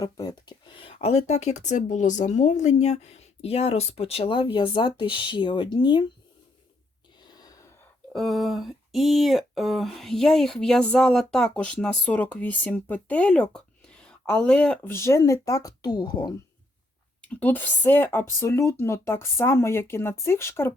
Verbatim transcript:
шкарпетки. Але так як це було замовлення, я розпочала в'язати ще одні. І я їх в'язала також на сорок вісім петельок, але вже не так туго. Тут все абсолютно так само, як і на цих шкарпетках.